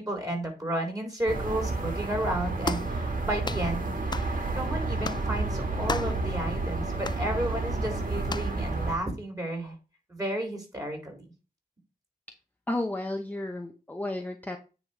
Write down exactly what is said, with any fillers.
People end up running in circles, looking around, and by the end, no one even finds all of the items, but everyone is just giggling and laughing very, very hysterically. Oh, while you're while you're tech